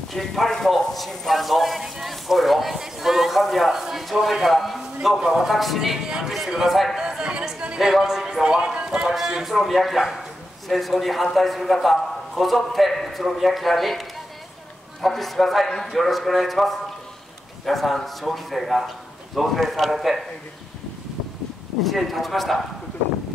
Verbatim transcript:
きっぱりと審判の声をこの神谷に丁目からどうか私に託してください。平和の一票は私宇都宮明、戦争に反対する方こぞって宇都宮明に託してください。よろしくお願いします。皆さん、消費税が増税されていちねん経ちました。